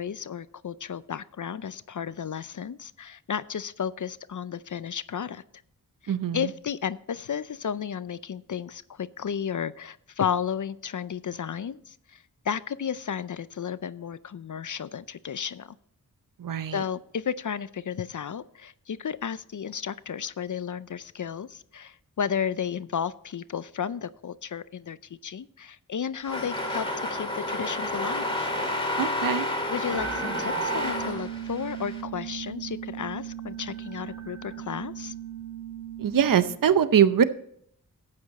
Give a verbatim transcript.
race or cultural background as part of the lessons, not just focused on the finished product. Mm-hmm. If the emphasis is only on making things quickly or following trendy designs, that could be a sign that it's a little bit more commercial than traditional. Right. So, if you're trying to figure this out, you could ask the instructors where they learned their skills, whether they involve people from the culture in their teaching, and how they help to keep the traditions alive. Okay. Would you like some tips on what to look for or questions you could ask when checking out a group or class? Yes, that would be really